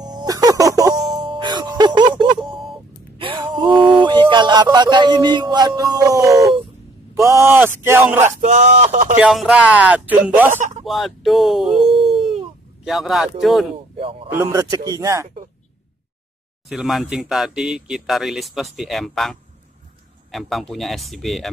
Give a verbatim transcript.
uh, ikan apakah ini? Waduh, bos, keong ra keong racun, bos. Waduh, keong racun, belum rezekinya. Hasil mancing tadi kita rilis bos di Empang. Empang punya S C B M.